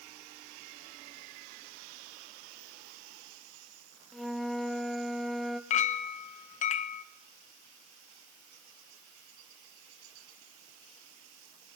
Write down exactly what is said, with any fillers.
(no speech)